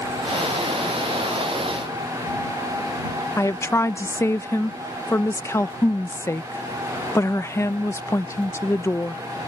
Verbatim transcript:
I have tried to save him for Miss Calhoun's sake, but her hand was pointing to the door.